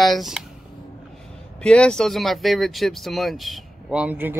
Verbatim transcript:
Guys, P S those are my favorite chips to munch while I'm drinking.